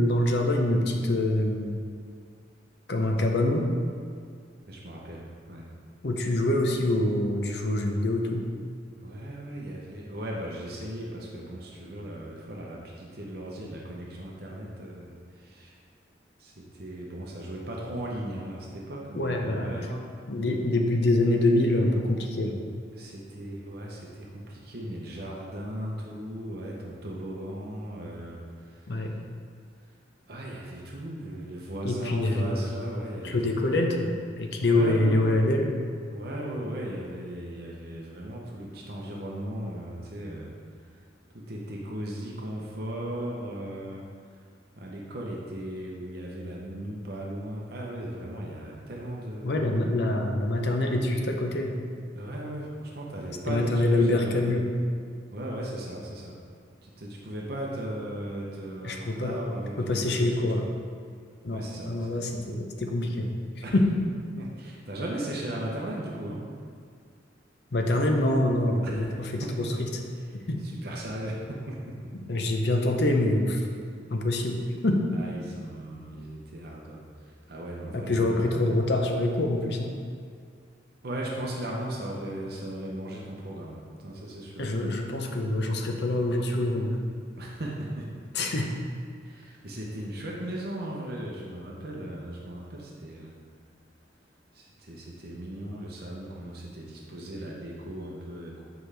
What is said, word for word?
Dans le jardin, une petite, euh, comme un cabanon, Et je me rappelle. Ouais. où tu jouais aussi au, tu jouais aux jeux vidéo et tout. Ouais, ouais, il y avait- ouais, bah, j'ai essayé parce que bon, si tu veux, la, des fois, la rapidité de l'ordi, de la connexion internet, euh, c'était bon, ça jouait pas trop en ligne hein, à cette époque, mais Ouais, bah, tu vois, dé- début des années deux mille, un peu compliqué. c'était ouais, c'était compliqué, mais le jardin, tout, ouais, ton toboggan, euh, Ouais. ouais, il y avait tout, les Et voisins en puis, euh, face, ouais, ouais, il y Claude et avait, Colette, avec Léo ouais, et Léo et Adèle. ouais, ouais, ouais, il y avait, il y avait vraiment tout le petit environnement, euh, tu sais, euh, tout était cosy, confort. euh, à l'école était, il y avait la nounou pas loin. Ah ouais, vraiment, il y a tellement Ouais, la, de. la, la maternelle était juste à côté. Ouais, ouais, franchement, t'avais C'était pas maternelle Albert d'excuse. Camus. Ouais, ouais, c'est ça, c'est ça. Tu, te- tu pouvais pas te, Je te pouvais pas, voir je pouvais pas sécher les cours là. l'étranger. Ouais, Non, c'est ça, non, c'est là ça. c'était c'était compliqué. T'as jamais séché la maternelle, du coup, hein? Maternelle, non, non, non, le prof était trop strict. Super sérieux. J'ai bien tenté, mais pff, impossible. Ah, ils sont, ils étaient hard. Ah ouais, non, Et puis j'aurais pris trop de franchement. retard sur les cours en plus. Ouais, je pense clairement ça aurait, ça aurait mangé ton programme. Putain, ça c'est sûr. Je, je pense que j'en serais pas là où j'en suis aujourd'hui. Et c'était une chouette maison en vrai, je me rappelle, euh, je me rappelle, c'était, euh, c'était, c'était mignon le salon, comment c'était disposé, la déco un peu